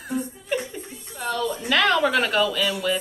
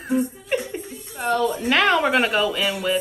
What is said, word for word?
So now we're gonna go in with